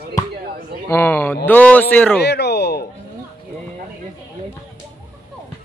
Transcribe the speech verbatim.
Oh, two zero.